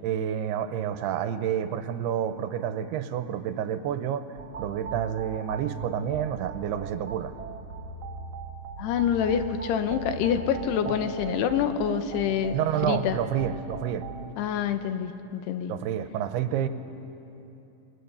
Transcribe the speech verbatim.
Eh, eh, o sea, hay de, por ejemplo, croquetas de queso, croquetas de pollo, croquetas de marisco también, o sea, de lo que se te ocurra. Ah, no lo había escuchado nunca. ¿Y después tú lo pones en el horno o se no, no, frita? No, lo fríes, lo fríes. Ah, entendí, entendí. Lo fríes con aceite.